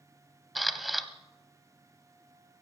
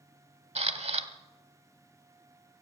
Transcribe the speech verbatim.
(no speech)